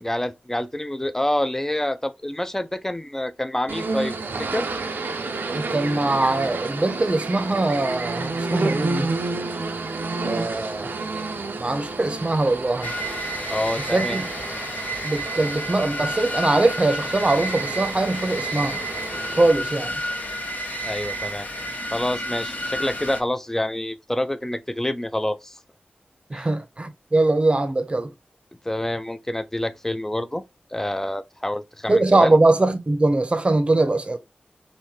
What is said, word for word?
جعلت جعلتني مدرك اه اللي هي، طب المشهد ده كان كان مع مين طيب تفتكر؟ كان مع البنت اللي اسمها اسمها ايه دي؟ آه... مع مش فاكر اسمها والله. اه بس هي تمام. بت... بتم... بس انا عارفها، هي شخصية معروفة بس انا الحقيقة مش فاكر اسمها خالص يعني. ايوه تمام. خلاص ماشي، شكلك كده خلاص يعني في طريقك انك تغلبني خلاص. يلا قول اللي عندك يلا. تمام، ممكن ادي لك فيلم برضه، أه تحاول تخمن حاجة سؤال. صعبة بقى، سخن الدنيا سخن الدنيا بأسئلة.